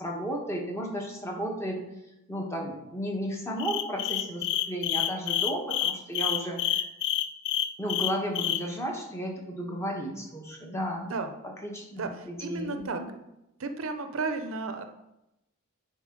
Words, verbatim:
сработает, и, может, даже сработает, ну, там, не, не в самом процессе выступления, а даже до, потому что я уже, ну, в голове буду держать, что я это буду говорить. Слушай, да, Да, отлично. да, именно так. Ты прямо правильно